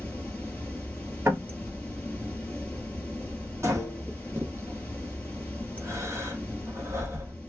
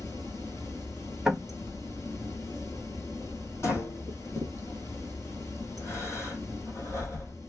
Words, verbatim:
(no speech)